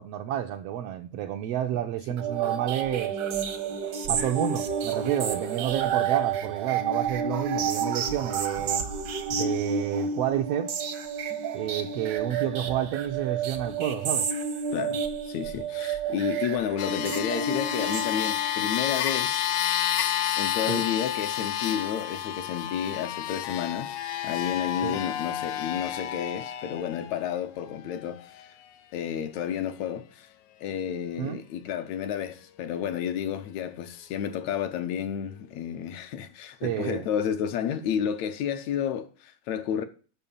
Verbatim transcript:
normales, aunque bueno, entre comillas las lesiones son normales a todo el mundo, me refiero, dependiendo de por qué hagas, porque claro, no va a ser lo mismo que yo me lesione de, de cuádriceps eh, que un tío que juega al tenis se lesiona el codo, ¿sabes? Claro, sí, sí. Y, y bueno, lo que te quería decir es que a mí también, primera vez en todo el día que he sentido eso que sentí hace tres semanas, ahí en la Indy, no, no sé, y no sé qué es, pero bueno, he parado por completo, eh, todavía no juego. Eh, ¿Mm? Y claro, primera vez, pero bueno, yo digo, ya pues ya me tocaba también eh, después sí. de todos estos años, y lo que sí ha sido recurrente